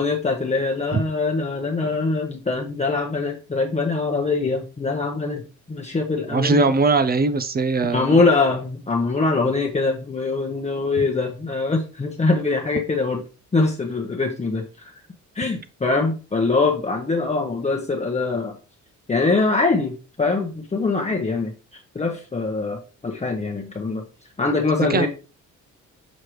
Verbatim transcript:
الأغنية بتاعت اللي هي لا لا لا لا ده ده العمل راكبة لي عربية، ده العمل ماشية في معرفش دي الأمان. معمولة على ايه بس هي. معمولة معمولة على الأغنية كده ويقول له إيه ده مش عارف إيه حاجة كده برضه نفس الريتم ده. فاهم؟ فاللي هو بيبقى عندنا اه موضوع السرقة ده يعني عادي. فاهم؟ بشوف إنه عادي يعني اختلاف آه، ألحان يعني الكلام ده. عندك مثلا فكرة إيه؟